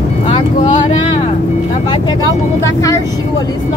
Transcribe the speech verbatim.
Agora, ela vai pegar o rumo da Cargill ali, senão